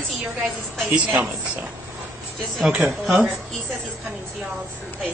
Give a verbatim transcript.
See your guys' place. He's next. coming, so. Just so okay. Huh? He says he's coming to y'all's place.